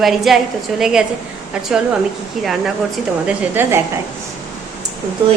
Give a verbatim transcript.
বাড়ি যাই, তো চলে গেছে। আর চলো আমি কি কি রান্না করছি তোমাদের সেটা দেখাই। তো